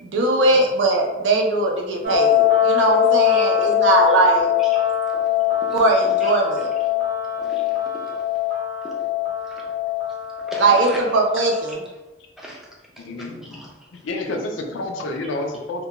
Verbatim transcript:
do it, but they do it to get paid. You know what I'm saying? It's not like for enjoyment. Like it's a profession. Yeah, because it's a culture, you know, it's a culture.